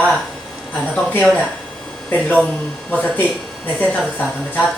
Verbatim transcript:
นักท่องเที่ยวเนี่ยเป็นลมหมดสติในเส้นทางศึกษาธรรมชาติ